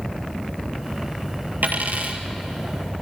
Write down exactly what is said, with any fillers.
(no speech)